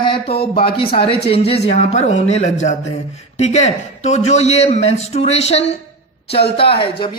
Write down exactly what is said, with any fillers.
है तो बाकी सारे चेंजेस यहां पर होने लग जाते हैं। ठीक है, तो जो ये मेंस्ट्रुएशन चलता है, जब